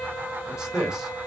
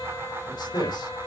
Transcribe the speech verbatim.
What's this?